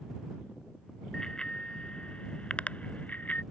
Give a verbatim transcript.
(no speech)